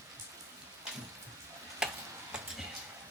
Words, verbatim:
(no speech)